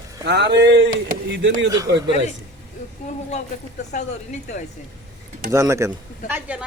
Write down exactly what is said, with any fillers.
আরে ইদানিং তো কয়েকবার আইছে কোন হোলাকে কুত্তা সাদরি নিতে আইছে জান না কেন